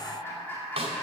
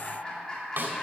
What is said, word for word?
(no speech)